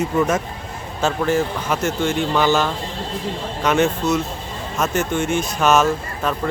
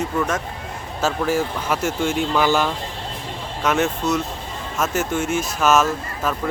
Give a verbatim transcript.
product, তারপরে হাতে তৈরি মালা, কানের ফুল, হাতে তৈরি শাল, তারপরে